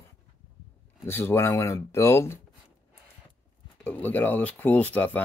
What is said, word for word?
This is what I'm going to build. But look at all this cool stuff on